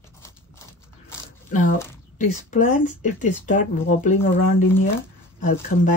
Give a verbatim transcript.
Now these plants, if they start wobbling around in here, I'll come back